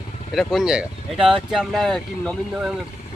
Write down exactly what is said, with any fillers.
এটা কোন জায়গা? এটা হচ্ছে আমরা কি নবীন